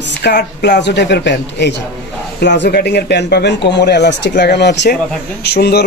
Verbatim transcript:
skirt palazzo টাইপের pant, এই যে প্লাজো কাটিং এর প্যান্ট পাবেন, কোমরে এলাস্টিক লাগানো আছে, সুন্দর